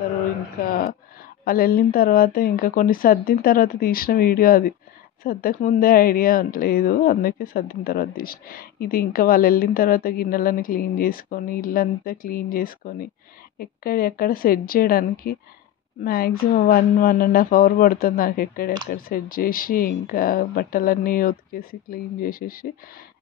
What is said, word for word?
ఇంకా వాళ్ళు వెళ్ళిన తర్వాత ఇంకా కొన్ని సర్దిన తర్వాత తీసిన వీడియో అది. సర్దక ముందే ఐడియా లేదు, అందుకే సర్దిన తర్వాత తీసిన ఇది. ఇంకా వాళ్ళు వెళ్ళిన తర్వాత గిన్నెలను క్లీన్ చేసుకొని ఇల్లంతా క్లీన్ చేసుకొని ఎక్కడెక్కడ సెట్ చేయడానికి maximum one one and half hour పడుతుంది నాకు. ఎక్కడెక్కడ సెట్ చేసి ఇంకా బట్టలన్నీ ఉతికేసి క్లీన్ చేసేసి